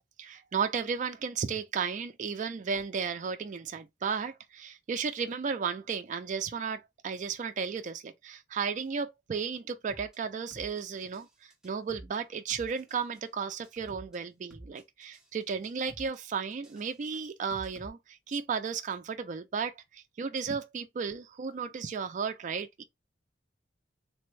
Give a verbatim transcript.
Not everyone can stay kind even when they are hurting inside. But you should remember one thing. I'm just wanna I just wanna tell you this. Like hiding your pain to protect others is, you know, noble, but it shouldn't come at the cost of your own well-being. Like pretending like you're fine, maybe uh, you know, keep others comfortable, but you deserve people who notice your hurt, right?